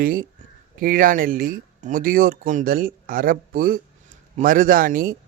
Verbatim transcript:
கீழாநெல்லி, முதியோர் கூந்தல், அரப்பு, மருதாணி,